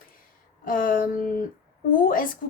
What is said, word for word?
Euh, ou est-ce que vous